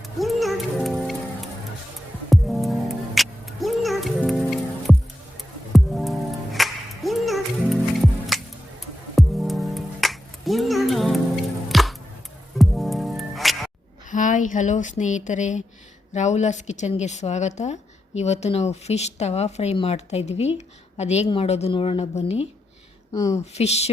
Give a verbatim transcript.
Hi hello ಸ್ನೇಹಿತರೆ, ರಾಹುಲಾಸ್ ಕಿಚನ್ಗೆ ಸ್ವಾಗತ. ಇವತ್ತು ನಾವು ಫಿಶ್ ತವಾ ಫ್ರೈ ಮಾಡ್ತಾಯಿದ್ವಿ. ಅದು ಹೇಗೆ ಮಾಡೋದು ನೋಡೋಣ ಬನ್ನಿ. ಫಿಶ್